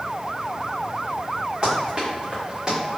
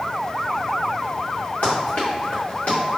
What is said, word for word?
(no speech)